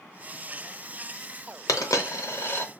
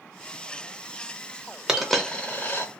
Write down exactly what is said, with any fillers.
(no speech)